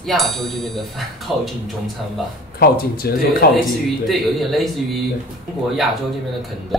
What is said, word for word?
亚洲这边的饭靠近中餐吧，靠近，只能说靠近，类似于 对, 对，有点类似于中国亚洲这边的肯德